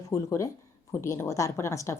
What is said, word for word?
ফুল করে ফুটিয়ে নেবো, তারপরে আঁচটা